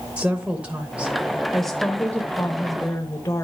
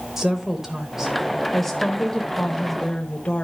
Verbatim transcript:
several times. I stumbled upon him there in the dark.